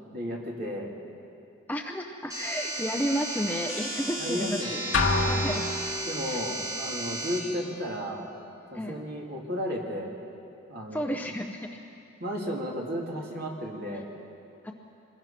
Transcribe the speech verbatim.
でやってて。やりますね。やります。でもあのずっとやってたらさすがに怒られて、あのそうですよね。マンションの中ずっと走り回ってるんで。あ